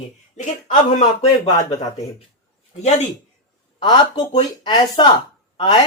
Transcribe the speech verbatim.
लेकिन अब हम आपको एक बात बताते हैं, यदि आपको कोई ऐसा आयन